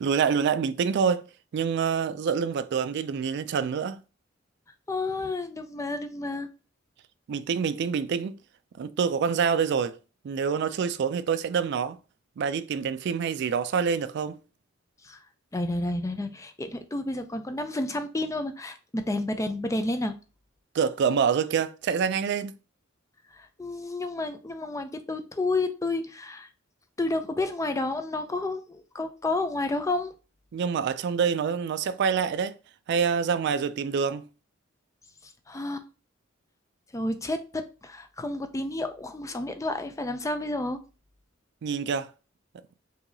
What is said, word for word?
Lùi lại lùi lại bình tĩnh thôi. Nhưng ờ, dựa lưng vào tường đi, đừng nhìn lên trần nữa. Ôi, đừng mà, đừng mà. Bình tĩnh bình tĩnh bình tĩnh. Tôi có con dao đây rồi, nếu nó chui xuống thì tôi sẽ đâm nó. Bà đi tìm đèn phim hay gì đó soi lên được không? Đây, đây, đây, đây, đây. Điện thoại tôi bây giờ còn có năm phần trăm pin thôi mà. Bật đèn, bật đèn, bật đèn lên nào. Cửa cửa mở rồi kìa, chạy ra nhanh lên. Nhưng mà, nhưng mà ngoài kia tôi thui, tôi, tôi đâu có biết ngoài đó nó có, có, có ở ngoài đó không? Nhưng mà ở trong đây nó nó sẽ quay lại đấy. Hay ờ, ra ngoài rồi tìm đường. Trời ơi, chết thật. Không có tín hiệu, không có sóng điện thoại. Phải làm sao bây giờ? Nhìn kìa,